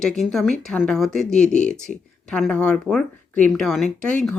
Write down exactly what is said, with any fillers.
এটা কিন্তু আমি ঠান্ডা হতে দিয়ে দিয়েছি। ঠান্ডা হওয়ার পর ক্রিমটা অনেকটাই